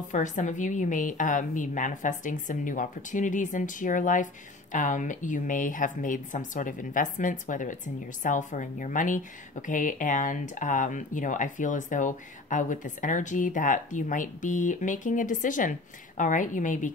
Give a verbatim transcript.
For some of you, you may um, be manifesting some new opportunities into your life. Um, you may have made some sort of investments, whether it's in yourself or in your money, okay? And, um, you know, I feel as though uh, with this energy that you might be making a decision, all right? You may be